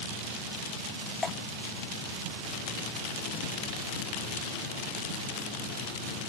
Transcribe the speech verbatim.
(no speech)